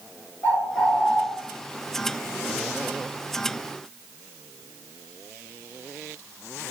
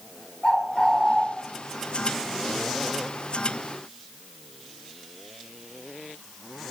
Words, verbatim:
(no speech)